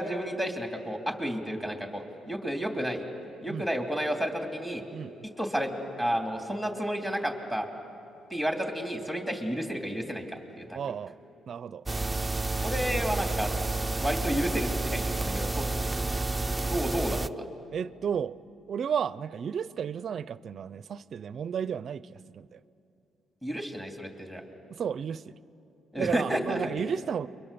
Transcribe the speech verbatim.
自分に対してなんかこう悪意というかなんかこうよくよくないよくない行いをされた時に、うん、意図されあのそんなつもりじゃなかったって言われた時にそれに対して許せるか許せないかっていうタイプ。なるほど。これはなんか割と許せるって書いてるんだけど、どうどうだろうか。えっと俺はなんか許すか許さないかっていうのはね、さしてね問題ではない気がするんだよ。許してないそれってじゃあ。そう許してる。だから、まあ、許した方